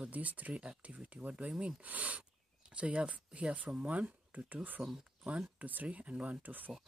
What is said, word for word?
for these three activity. What do I mean? So you have here from one to two, from one to three, and one to four.